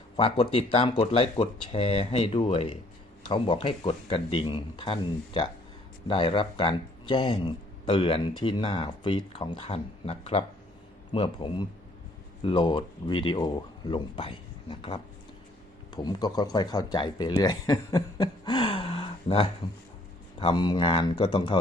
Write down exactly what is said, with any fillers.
ฝากกดติดตามกดไลค์กดแชร์ให้ด้วยเขาบอกให้กดกระดิ่งท่านจะได้รับการแจ้งเตือนที่หน้าฟีดของท่านนะครับเมื่อผมโหลดวิดีโอลงไปนะครับผมก็ค่อยๆเข้าใจไปเรื่อยนะทำงานก็ต้องเข้า